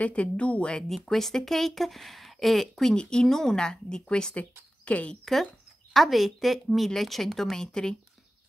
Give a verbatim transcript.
vedete due di queste cake, e quindi in una di queste cake avete millecento metri.